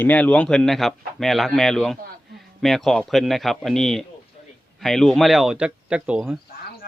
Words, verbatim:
แม่หลวงเพิ่นนะครับแม่รักแม่หลวงแม่ขอกเพิ่นนะครับอันนี้ให้ลูกมาแล้วจักจักโตฮะ